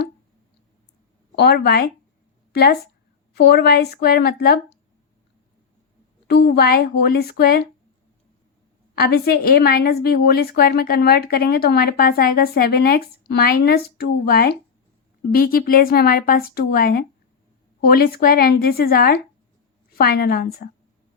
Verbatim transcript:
और Y plus four Y square मतलब to Y whole square. अब इसे ए माइनस बी होल स्क्वायर में कन्वर्ट करेंगे तो हमारे पास आएगा seven x minus two Y, B की प्लेस में हमारे पास टू वाई है whole square, and this is our final answer.